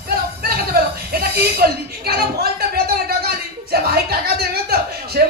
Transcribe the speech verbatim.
বেরো বেরো কাছে বেরো। এটা কি করলি? কেন ফলটা ভেতরে ঢোকালি? সে ভাই টাকা দেবে তো, সে